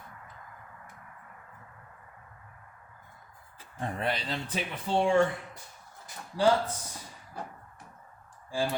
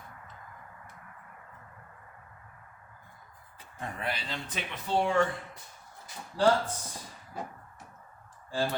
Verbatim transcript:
All right, and I'm gonna take my four nuts and my